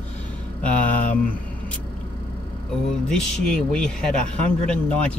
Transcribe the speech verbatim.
Um, this year we had one hundred ninety